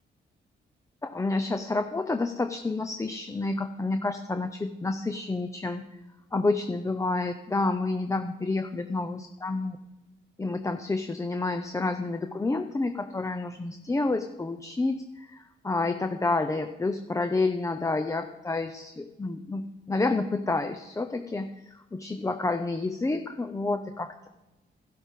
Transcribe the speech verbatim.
Да, у меня сейчас работа достаточно насыщенная, и как-то, мне кажется, она чуть насыщеннее, чем обычно бывает. Да, мы недавно переехали в новую страну, и мы там все еще занимаемся разными документами, которые нужно сделать, получить, а, и так далее. Плюс параллельно, да, я пытаюсь, ну, наверное, пытаюсь все-таки учить локальный язык, вот, и как-то